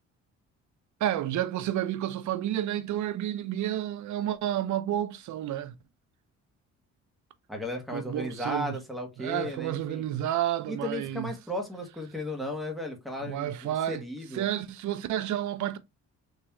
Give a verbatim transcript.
É, já que você vai vir com a sua família, né? Então o Airbnb é é uma, uma boa opção, né? A galera fica Uma mais boa opção. organizada, sei lá o É, quê, fica né? mais Enfim. organizada, E também fica mais mais próximo das coisas, querendo ou não, né, velho? Fica lá Wi-Fi. Se, inserido. se você achar um apartamento.